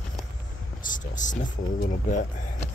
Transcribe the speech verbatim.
Still sniffle a little bit.